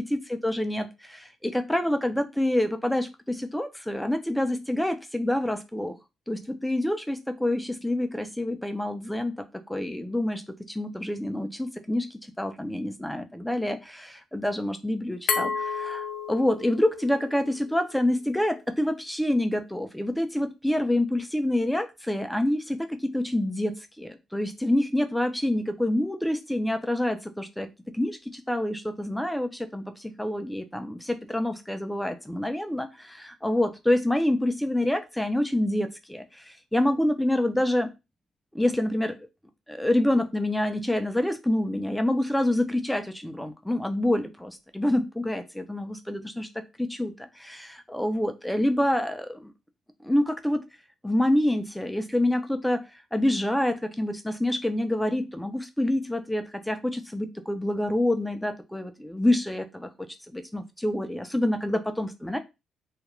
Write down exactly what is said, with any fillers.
репетиции тоже нет. И, как правило, когда ты попадаешь в какую-то ситуацию, она тебя застигает всегда врасплох. То есть вот ты идешь весь такой счастливый, красивый, поймал дзен, там такой, думаешь, что ты чему-то в жизни научился, книжки читал, там, я не знаю, и так далее, даже, может, Библию читал. Вот, и вдруг тебя какая-то ситуация настигает, а ты вообще не готов. И вот эти вот первые импульсивные реакции, они всегда какие-то очень детские. То есть в них нет вообще никакой мудрости, не отражается то, что я какие-то книжки читала и что-то знаю вообще там по психологии, там вся Петрановская забывается мгновенно. Вот, то есть мои импульсивные реакции, они очень детские. Я могу, например, вот даже если, например, э, ребенок на меня нечаянно залез, пнул меня, я могу сразу закричать очень громко, ну, от боли просто. Ребенок пугается, я думаю, господи, да что ж так кричу-то? Вот, э, либо, э, ну, как-то вот в моменте, если меня кто-то обижает как-нибудь, с насмешкой мне говорит, то могу вспылить в ответ, хотя хочется быть такой благородной, да, такой вот выше этого хочется быть, ну, в теории. Особенно, когда потом вспоминать,